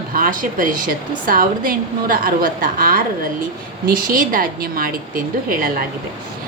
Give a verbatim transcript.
ಭಾಷೆ ಪರಿಷತ್ತು ಸಾವಿರದ ಎಂಟುನೂರ ಅರವತ್ತ ಆರರಲ್ಲಿ ನಿಷೇಧಾಜ್ಞೆ ಮಾಡಿತ್ತೆಂದು ಹೇಳಲಾಗಿದೆ.